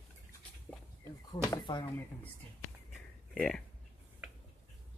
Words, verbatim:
Of course, if I don't make a mistake. Yeah.